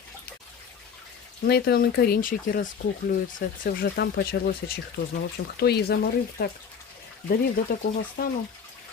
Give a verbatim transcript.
В неї там корінчики розкуклюються. Це вже там почалося чи хто знає. В общем, хто її заморив так, довів до такого стану.